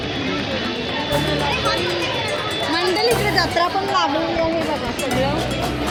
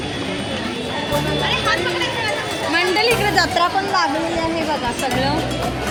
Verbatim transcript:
मंडळी इकडे जत्रा पण लागलेली आहे बघा सगळं.